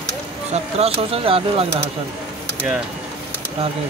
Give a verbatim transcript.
सत्रह सौ से ज़्यादा लग रहा है सर। क्या टारगेट?